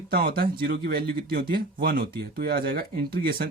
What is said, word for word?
कितना होता है, जीरो की वैल्यू कितनी होती है, वन होती है, तो ये आ जाएगा इंटीग्रेशन